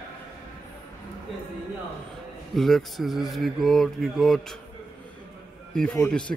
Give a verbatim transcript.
Lexus we got, we got E forty-six